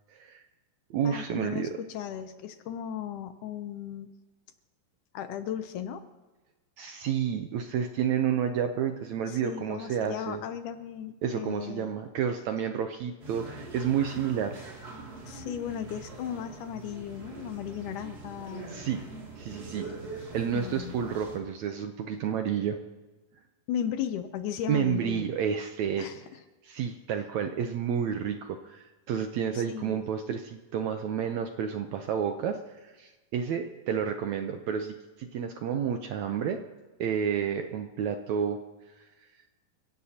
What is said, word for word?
Uf, se Ah, me ya lo he olvidó. escuchado, es que es como un a- a dulce, ¿no? Sí, ustedes tienen uno allá, pero ahorita se me olvidó Sí, cómo ¿cómo se se llama? hace. A mí también. Eso, ¿cómo se eh, llama? Que es también rojito. Es muy similar. sí, bueno, que es como más amarillo, ¿no? Amarillo naranja, Sí, sí, sí, sí. El nuestro es full rojo, el de ustedes es un poquito amarillo. membrillo, aquí se llama membrillo. Membrillo, este es. Sí, tal cual, es muy rico. Entonces tienes ahí como un Sí, postrecito más o menos, pero es un pasabocas. Ese te lo recomiendo, pero si, si tienes como mucha hambre, eh, un plato.